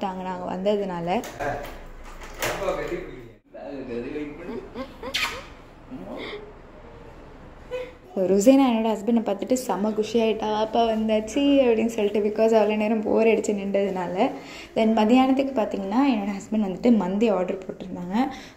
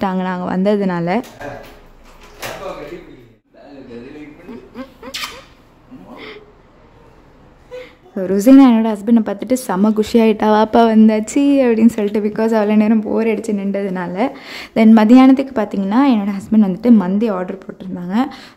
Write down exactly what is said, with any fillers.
விட்டாங்க நாங்கள் வந்ததுனால. ருசைனா என்னோட ஹஸ்பண்டை பார்த்துட்டு செம்ம குஷியாகிட்டா, வாப்பா வந்தாச்சு அப்படின்னு சொல்லிட்டு. பிகாஸ் அவ்வளோ நேரம் போர் அடிச்சு நின்றதுனால. தென் மதியானத்துக்கு பார்த்திங்கன்னா என்னோடய ஹஸ்பண்ட் வந்துட்டு மந்தி ஆர்டர் போட்டிருந்தாங்க.